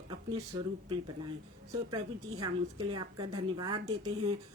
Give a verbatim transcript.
अपने स्वरूप में बनाएं। सो प्रभु जी हम उसके लिए आपका धन्यवाद देते हैं